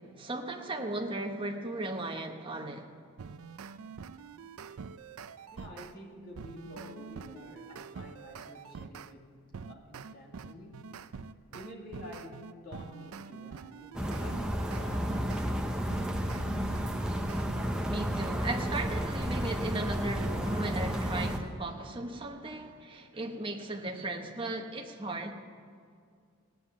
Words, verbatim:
Sometimes I wonder if we're too reliant on it. Yeah, I think we probably are applying hyperchange with uh, intensely. Immediately, I don't need to run. It feels automatic. Me too. I've started leaving it in another room when I'm trying to focus on something. It makes a difference, but it's hard.